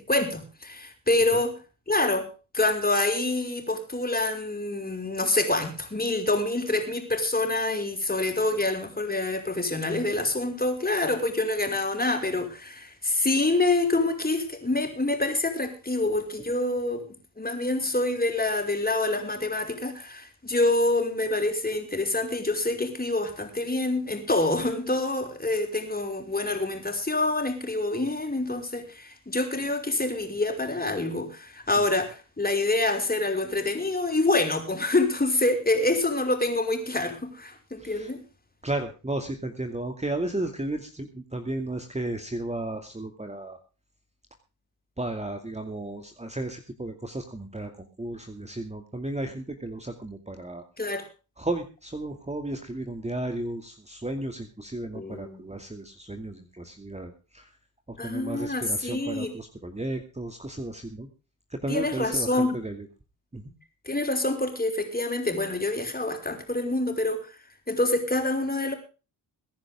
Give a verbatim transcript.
cuento. Pero, claro, cuando ahí postulan no sé cuántos, mil, dos mil, tres mil personas y sobre todo que a lo mejor debe haber profesionales del asunto, claro, pues yo no he ganado nada, pero sí me, como que es- me, me parece atractivo porque yo más bien soy de la, del lado de las matemáticas. Yo me parece interesante y yo sé que escribo bastante bien en todo, en todo eh, tengo buena argumentación, escribo bien, entonces yo creo que serviría para algo. Ahora, la idea es hacer algo entretenido y bueno, pues, entonces eh, eso no lo tengo muy claro, ¿entiendes? Claro, no, sí te entiendo. Aunque a veces escribir sí- también no es que sirva solo para, para, digamos, hacer ese tipo de cosas como entrar a concursos y así, ¿no? También hay gente que lo usa como para Claro. hobby, solo un hobby, escribir un diario, sus sueños inclusive, ¿no? Para Mm. acordarse de sus sueños y recibir, a- obtener más Ah, inspiración para otros sí, proyectos, cosas así, ¿no? Que también me tienes parece bastante de razón. ayuda. Ujú. Tienes razón porque efectivamente, bueno, yo he viajado bastante por el mundo, pero entonces cada uno de los